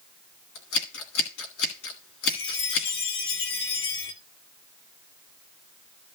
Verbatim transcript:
(no speech)